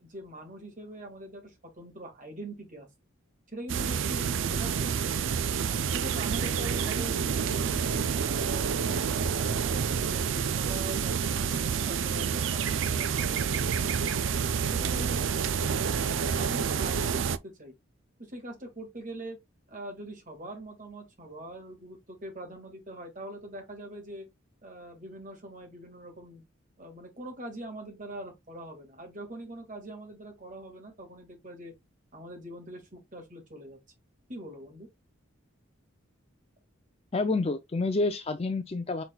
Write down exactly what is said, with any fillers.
যে মানুষ হিসেবে আমাদের যে একটা স্বতন্ত্র আইডেন্টিটি আছে সেটা কিন্তু চাই। তো সেই কাজটা করতে গেলে যদি সবার মতামত সবার গুরুত্বকে প্রাধান্য দিতে হয় তাহলে তো দেখা যাবে যে বিভিন্ন সময় বিভিন্ন রকম মানে কোনো কাজই আমাদের দ্বারা করা হবে না। আর যখনই কোনো কাজই আমাদের দ্বারা করা হবে না তখনই দেখবা যে আমাদের জীবন থেকে সুখটা আসলে চলে যাচ্ছে। কি বলো বন্ধু? হ্যাঁ বন্ধু, তুমি যে স্বাধীন চিন্তা